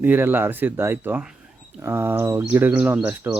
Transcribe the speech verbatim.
ನೀರೆಲ್ಲ ಹರಿಸಿದ್ದಾಯಿತು. ಗಿಡಗಳನ್ನ ಒಂದಷ್ಟು